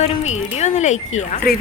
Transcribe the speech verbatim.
Video ഒന്ന് like ചെയ്യുക.